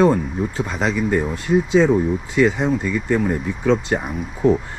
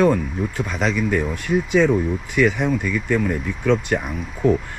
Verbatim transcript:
요트 바닥인데요, 실제로 요트에 사용되기 때문에 미끄럽지 않고